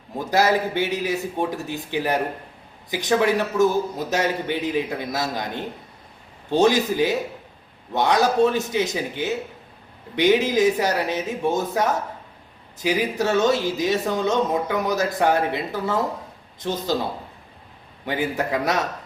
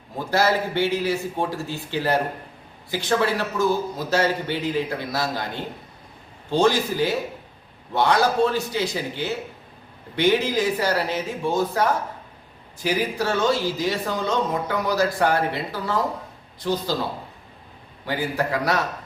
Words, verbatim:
ముద్దాయిలకి బేడీలేసి కోర్టుకు తీసుకెళ్లారు. శిక్ష పడినప్పుడు ముద్దాయిలకి బేడీలు వేయటం విన్నాం, కానీ పోలీసులే వాళ్ళ పోలీస్ స్టేషన్కే బేడీలు వేశారనేది బహుశా చరిత్రలో ఈ దేశంలో మొట్టమొదటిసారి వింటున్నాం, చూస్తున్నాం. మరి ఇంతకన్నా